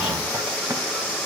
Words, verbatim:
(no speech)